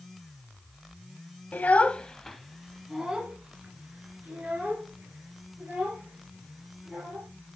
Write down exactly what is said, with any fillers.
No. No. No. No. No.